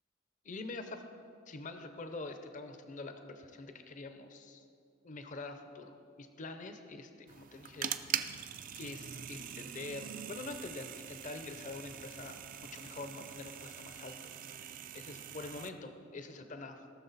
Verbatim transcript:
Y dime, Asaf, si mal recuerdo, este, estábamos teniendo la conversación de que queríamos mejorar a futuro. Mis planes, este, como te dije, es entender, bueno, no entender, intentar ingresar a una empresa mucho mejor, ¿no? Tener un puesto más alto. Ese es por el momento, ese es el plan A.